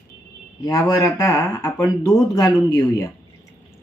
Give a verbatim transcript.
यावर आता आपण दूध घालून घेऊया.